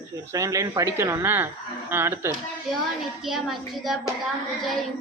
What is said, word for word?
second line படிக்கணும்னா அடுத்து யோ நித்யம் அச்சுத பதாம்புஜ